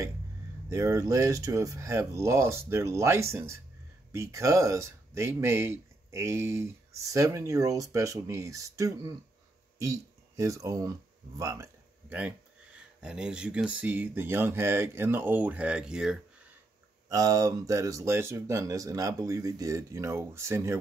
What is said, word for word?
They are alleged to have, have lost their license because they made a seven-year-old special needs student eat his own vomit. Okay, and as you can see, the young hag and the old hag here, um, that is alleged to have done this, and I believe they did, you know, sitting here